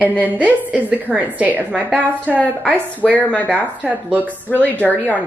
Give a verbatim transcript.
And then this is the current state of my bathtub. I swear my bathtub looks really dirty on